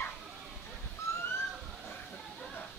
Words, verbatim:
(no speech)